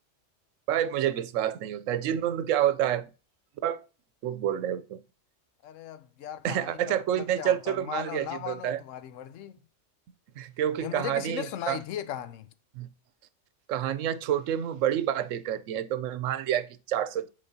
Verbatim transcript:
भाई मुझे विश्वास नहीं होता, जिन उन क्या होता है। बस वो बोल रहे हो तो। अरे अब यार कहानी अच्छा अब कोई मतलब नहीं, क्या चल बताऊं, चलो मान मानो लिया ना जिन मानो, होता अब है। तुम्हारी मर्जी। क्योंकि ये मुझे किसी कहानी ने सुनाई का, थी ये कहानी। कहानियां छोटे मुंह बड़ी बातें कहती हैं, तो मैं मान लिया कि चार सौ